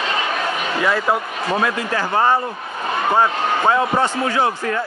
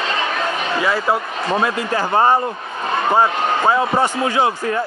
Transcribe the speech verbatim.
E aí, então, momento do intervalo. Qual é, qual é o próximo jogo? Você já,